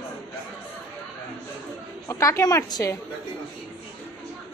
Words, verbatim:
ও কাকে মারছে?